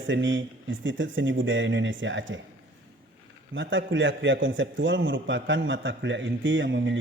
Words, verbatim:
Seni Institut Seni Budaya Indonesia Aceh. Mata kuliah Kriya Konseptual merupakan mata kuliah inti yang memiliki